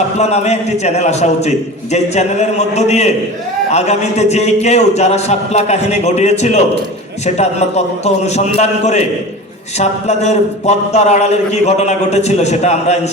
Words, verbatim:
শাপলা নামে একটি চ্যানেল আসা উচিত, যে চ্যানেলের মধ্য দিয়ে আগামীতে যেই কেউ যারা শাপলা কাহিনী ঘটিয়েছিল সেটা আপনার তথ্য অনুসন্ধান করে শাপলাদের পদ্মার আড়ালের কি ঘটনা ঘটেছিল সেটা আমরা